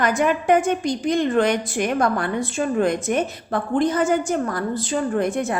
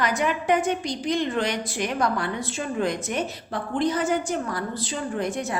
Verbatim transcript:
হাজারটা যে পিপিল রয়েছে বা মানুষজন রয়েছে বা কুড়ি হাজার যে মানুষজন রয়েছে যারা